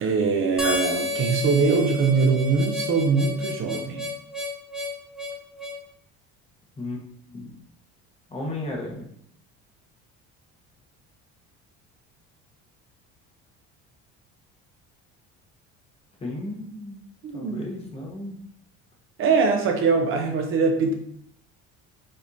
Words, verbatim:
É, quem sou eu? Dica número um, sou muito jovem. Hum. Homem-Aranha. Sim, talvez, não. É, só que a resposta seria Peter